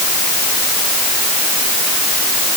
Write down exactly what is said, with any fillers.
(no speech)